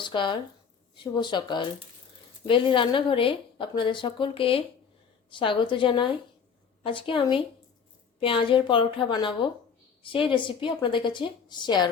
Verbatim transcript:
নমস্কার, শুভ সকাল। বেলি রান্নাঘরে আপনাদের সকলকে স্বাগত জানাই। আজকে আমি পেঁয়াজের পরোটা বানাবো, সেই রেসিপি আপনাদের কাছে শেয়ার